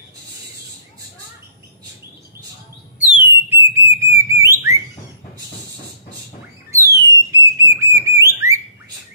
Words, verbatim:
(no speech)